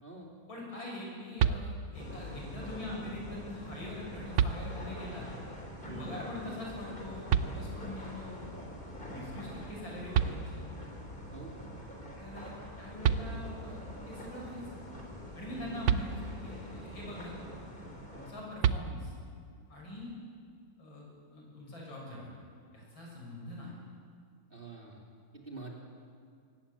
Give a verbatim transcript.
हो. पण काय आहे, की अ, एका एकदा तुम्ही अमेरिकन हायर आणि फायरमध्ये गेलात, पण पगार पण तसाच मिळतो, बोनस पण मिळतो, डिस्क्रिशनरी सॅलरी पण त्यांची. हो. तर अ, त्यावेळेला अ, हे सगळं व्हायचं आणि मी त्यांना म्हणायचो, की "हे बघा, तुमचा परफॉर्मन्स आणि अ, अ, तुमचा जॉब जाणं याचा संबंध नाही." हां. किती महत्वाचं.